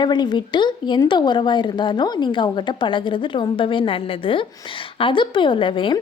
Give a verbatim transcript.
இடைவெளி விட்டு எந்த உறவாக இருந்தாலும் நீங்கள் அவங்ககிட்ட பழகிறது ரொம்பவே நல்லது. அது போலவே